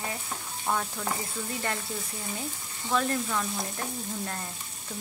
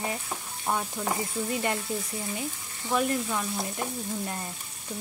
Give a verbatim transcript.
है और थोड़ी सी सूजी डाल के उसे हमें गोल्डन ब्राउन होने तक भूनना है।